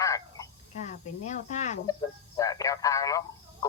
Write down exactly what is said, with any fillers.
ค่ะเป็นแนวทางแนวทางเนาะ